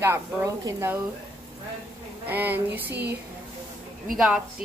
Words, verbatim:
got broken though, and you see we got the